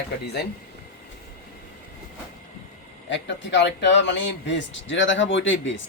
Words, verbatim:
একটা ডিজাইন, একটা থেকে আরেকটা মানে বেস্ট, যেটা দেখাবো ওইটাই বেস্ট।